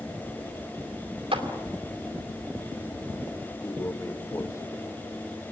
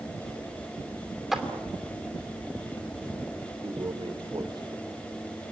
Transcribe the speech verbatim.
We will reinforce.